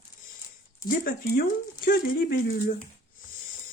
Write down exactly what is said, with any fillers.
Des papillons que des libellules.